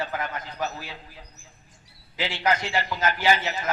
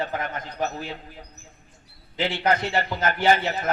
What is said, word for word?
para mahasiswa U I N, dedikasi dan pengabdian yang telah